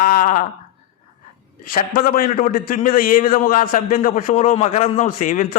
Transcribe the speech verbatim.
షట్పదమైనటువంటి తుమ్మిద ఏ విధముగా సంపెంగ పుష్పంలో మకరందం సేవించ